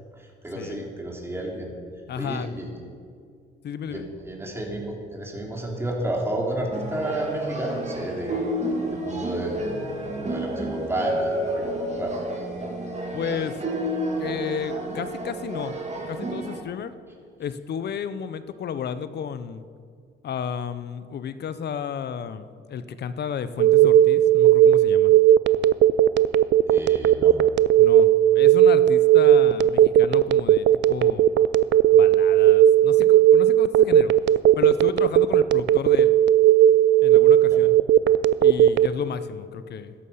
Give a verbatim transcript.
Pero sí, sí pero sí alguien. Ajá. Y, y, sí, dime, dime. Y en, ese mismo, en ese mismo sentido has trabajado con artistas mexicanos, sí, de, del mundo de, de la música urbana. Pues eh, casi casi no, casi todos streamers. Estuve un momento colaborando con um, ubicas a el que canta la de Fuentes Ortiz, no me acuerdo cómo se llama. Eh, no. No, es un artista mexicano como de tipo baladas, no sé, no sé cómo es ese género, pero estuve trabajando con el productor de él en alguna ocasión y es lo máximo, creo que